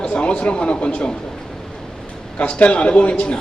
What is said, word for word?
సంవత్సరం మనం కొంచెం కష్టాలను అనుభవించిన